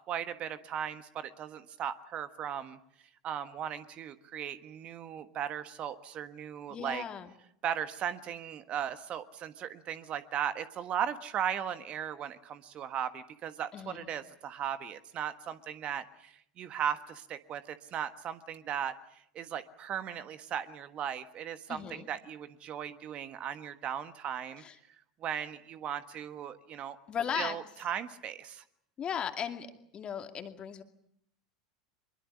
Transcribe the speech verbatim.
quite a bit of times, but it doesn't stop her from um, wanting to create new, better soaps or new, like, Yeah. better scenting uh, soaps and certain things like that. It's a lot of trial and error when it comes to a hobby because that's what it Mhm. is. It's a hobby. It's not something that you have to stick with. It's not something that is like permanently set in your life. It is something Mhm. that you enjoy doing on your downtime when you want to, you know, fill Relax. time space. Yeah, and, you know, and it brings